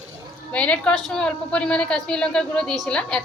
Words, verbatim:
Marinate করার সময় অল্প পরিমাণে কাশ্মীরি লঙ্কার গুঁড়ো দিয়েছিলাম।